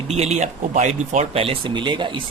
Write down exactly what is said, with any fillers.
Ideally आपको by default पहले से मिलेगा। इसी